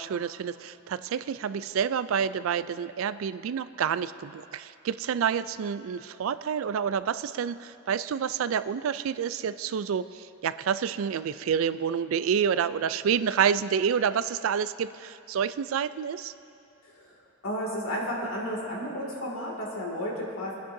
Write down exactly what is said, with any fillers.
Schönes findest. Tatsächlich habe ich selber bei de bei diesem Airbnb noch gar nicht gebucht. Gibt's denn da jetzt 'n 'n Vorteil oder oder was ist denn weißt du, was da der Unterschied ist jetzt zu so, ja, klassischen irgendwie ferienwohnung punkt de oder oder schwedenreisen punkt de oder was es da alles gibt, solchen Seiten ist? Aber es ist einfach 'n anderes Angebotsformat, das ja Leute quasi